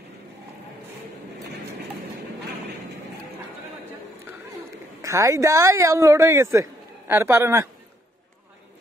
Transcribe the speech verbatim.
খাই দাই আর লোড হয়ে গেছে আর পারে না।